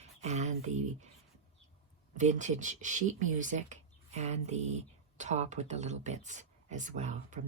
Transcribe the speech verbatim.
and the vintage sheet music and the top with the little bits as well from